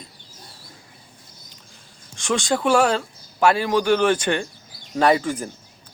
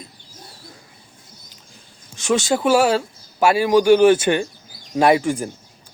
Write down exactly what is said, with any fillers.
সরিষা খোলার পানির মধ্যে রয়েছে নাইট্রোজেন।